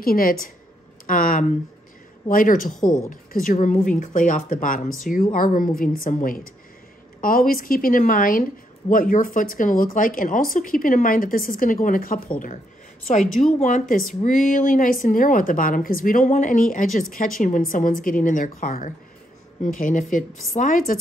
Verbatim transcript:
making it um, lighter to hold because you're removing clay off the bottom. So you are removing some weight. Always keeping in mind what your foot's going to look like, and also keeping in mind that this is going to go in a cup holder. So I do want this really nice and narrow at the bottom because we don't want any edges catching when someone's getting in their car. Okay, and if it slides, that's